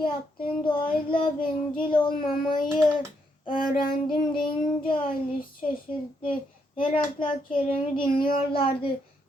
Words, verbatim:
Yaptığın duayla bencil olmamayı öğrendim deyince ailesi şaşırdı. Merakla Kerem'i dinliyorlardı.